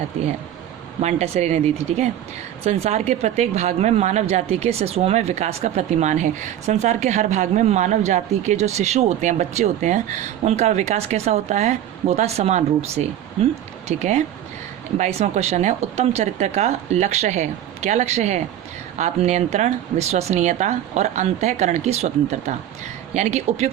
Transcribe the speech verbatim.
आती है, मॉन्टेसरी ने दी थी। ठीक है, संसार के प्रत्येक भाग में मानव जाति के शिशुओं में विकास का प्रतिमान है। संसार के हर भाग में मानव जाति के जो शिशु होते हैं, बच्चे होते हैं, उनका विकास कैसा होता है? वो होता है समान रूप से। ठीक है, बाईसवां क्वेश्चन है, उत्तम चरित्र का लक्ष्य है। क्या लक्ष्य है? आत्मनियंत्रण, विश्वसनीयता और अंतःकरण की स्वतंत्रता। यानी कि उपयुक्त